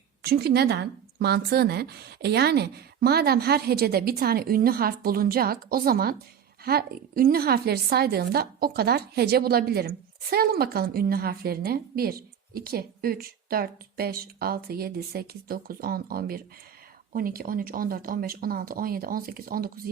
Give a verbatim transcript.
Çünkü neden? Mantığı ne? E yani madem her hecede bir tane ünlü harf bulunacak, o zaman her ünlü harfleri saydığımda o kadar hece bulabilirim. Sayalım bakalım ünlü harflerini. bir, iki, üç, dört, beş, altı, yedi, sekiz, dokuz, on, on bir, on iki, on üç, on dört, on beş, on altı, on yedi, on sekiz, on dokuz,